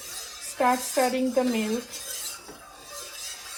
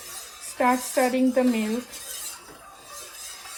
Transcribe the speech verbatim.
Start stirring the milk.